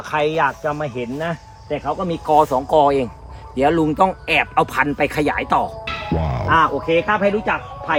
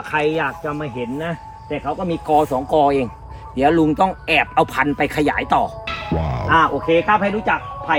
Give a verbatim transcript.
ใครอยากจะมาเห็นนะแต่เขาก็มีกอสองกอเองเดี๋ยวลุงต้องแอบเอาพันธุ์ไปขยายต่อ wow. อ่าโอเคครับให้รู้จักไผ่